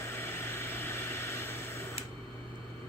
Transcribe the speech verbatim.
(no speech)